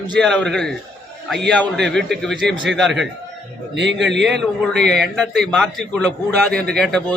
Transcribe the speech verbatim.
எம்ஜிஆர் அவர்கள் ஐயாவுடைய வீட்டுக்கு விஜயம் செய்தார்கள். நீங்கள் ஏன் உங்களுடைய எண்ணத்தை மாற்றிக்கொள்ளக்கூடாது என்று கேட்டபோது